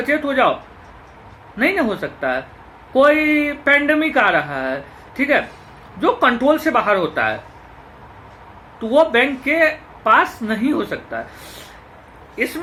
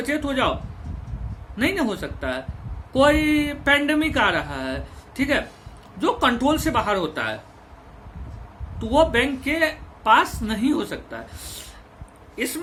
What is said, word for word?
सचेत हो जाओ, नहीं ना हो सकता है। कोई पैंडेमिक आ रहा है, ठीक है, जो कंट्रोल से बाहर होता है, तो वो बैंक के पास नहीं हो सकता है। इसमें